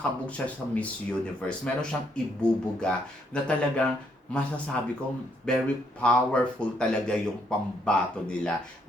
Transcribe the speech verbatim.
kabog siya sa Miss Universe. Meron siyang ibubuga na talagang masasabi ko very powerful talaga yung pambato nila.